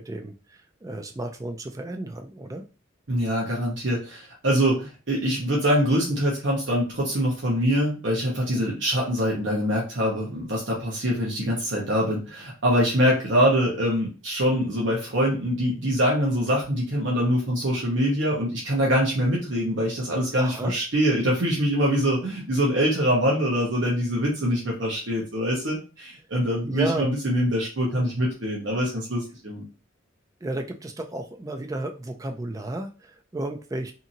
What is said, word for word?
dem, äh, Smartphone zu verändern, oder? Ja, garantiert. Also, i ich würde sagen, größtenteils kam's dann trotzdem noch von mir, weil ich einfach diese Schattenseiten da gemerkt habe, was da passiert, wenn ich die ganze Zeit da bin. Aber ich merke grade, ähm, schon so bei Freunden, die die sagen dann so Sachen, die kennt man dann nur von Social Media und ich kann da gar nicht mehr mitreden, weil ich das alles gar nicht Aha. verstehe. Da fühle ich mich immer wie so wie so 'n älterer Mann oder so, der diese Witze nicht mehr versteht, so, weißt du? Und dann bin ich immer 'n Ja. bisschen neben der Spur, kann nicht mitreden, aber ist ganz lustig immer. Ja, da gibt es doch auch immer wieder Vokabular, irgendwelch